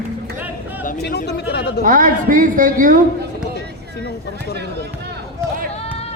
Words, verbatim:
Sinong tumitira doon? Arts, please, thank you. Sinong parang score din doon?